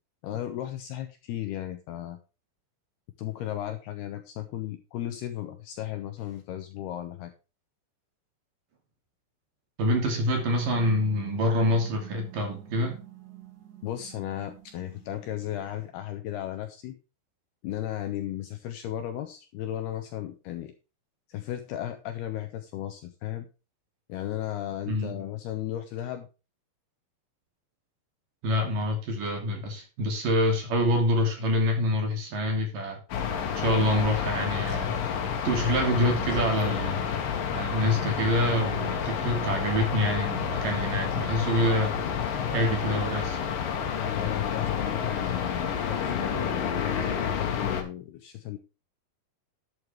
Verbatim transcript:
انا رحت الساحل كتير يعني، فكنت ممكن ابقى عارف حاجه هناك، بس أنا كل كل صيف ببقى في الساحل مثلا بتاع اسبوع ولا حاجه. طب أنت سافرت مثلا برا مصر في حتة أو كده؟ بص انا يعني كنت عامل كده زي عهد عهد كده على نفسي، ان انا يعني ما اسافرش بره مصر غير وانا مثلا يعني سافرت أ- اغلب الحتت في مصر، فاهم؟ يعني انا انت مم. مثلا رحت دهب. لا ما عرفتش ده للأسف، بس صحابي برضه رشحوا لي إن إحنا نروح السنة دي، فإن شاء الله نروح يعني. كنت بشوف لها فيديوهات كده على ال... على الانستا كده وتيك توك، عجبتني يعني المكان هناك، بحسه كده هادي كده وبس. والله هو دهب عامة جامدة جدا، وبالذات في الشتاء